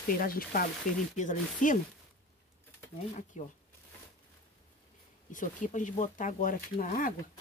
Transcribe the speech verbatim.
fez a falo, fez limpeza lá em cima, né? Aqui, ó. Isso aqui é pra gente botar agora aqui na água,